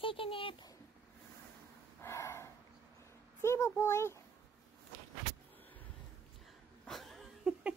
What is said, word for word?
take a nap. Feeble boy.